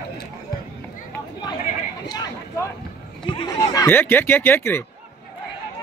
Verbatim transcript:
কে কে কে কে রে